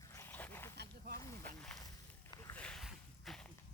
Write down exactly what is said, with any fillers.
ตัดจะพร้อมนี่บัน